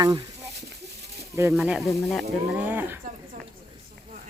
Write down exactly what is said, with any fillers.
เดินมาแล้วเดินมาแล้วเดินมาแล้ว